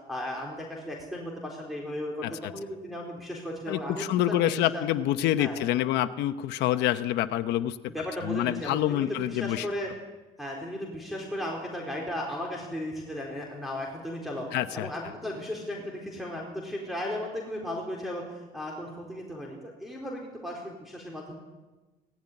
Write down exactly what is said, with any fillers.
আ আমি তাকে আসলে এক্সপ্লেইন করতে পারছিলাম যে এইভাবে, এইভাবে করতে। আচ্ছা, তখন আচ্ছা। কিন্তু তিনি আমাকে বিশ্বাস করেছিলেন তিনি এবং খুব আমিও সুন্দর কিন্তু করে তাকে আসলে বিশ্বাস আপনাকে বুঝিয়ে হ্যাঁ, হ্যাঁ। দিচ্ছিলেন এবং আপনিও খুব সহজে আসলে ব্যাপারগুলো বুঝতে ব্যাপারটা পারছিলেন। বুঝে মানে দিচ্ছি এবং ভালো তিনি কিন্তু মেন্টরের যে বিশ্বাস করে বৈশিষ্ট্য। হ্যাঁ, তিনি কিন্তু বিশ্বাস করে আমাকে তার গাড়িটা আমার কাছে দিয়ে দিয়েছে যে, "নে নাও এখন তুমি চালাও।" আচ্ছা, এবং আমি আচ্ছা। কিন্তু তার বিশ্বাসটা রেখেছি এবং আমি তো সেই ট্রায়াল এর মধ্যে খুবই ভালো করেছি এবং আ কোন ক্ষতি কিন্তু হয়নি। তো এইভাবে কিন্তু পারস্পরিক বিশ্বাসের মাধ্যমে